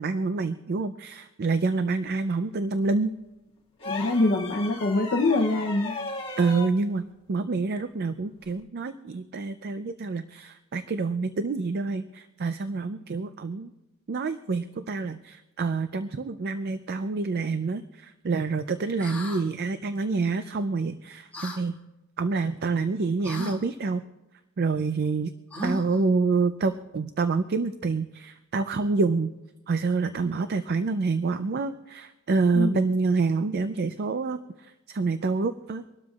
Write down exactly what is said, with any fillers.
Bạn mà mày hiểu hông? Là dân làm ăn ai mà hổng tin tâm linh. Đó, đi làm ăn nó còn mê tín lân la nữa. Ừ, nhưng mà mở miệng ra lúc nào cũng, kiểu, nói chị ta tao với tao là "Ba cái đồ mê tín gì đó ơi." Rồi xong rồi ổng, kiểu, ổng nói việc của tao là "Ờ, trong suốt một năm nay tao hổng đi làm á, là rồi tao tính làm cái gì, a, ăn ở nhà á không vậy." Trong khi ổng làm tao làm cái gì ở nhà ổng đâu biết đâu. Rồi thì tao tao tao vẫn kiếm được tiền, tao không dùng. Hồi xưa là tao mở tài khoản ngân hàng của ổng á, ờ, Ừm. bên ngân hàng ổng để ổng chạy số á, sau này tao rút á.